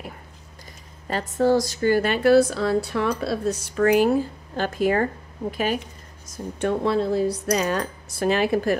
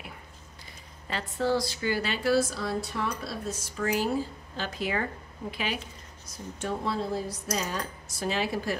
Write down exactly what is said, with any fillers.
That's the little screw. That goes on top of the spring up here, okay? So don't want to lose that. So now I can put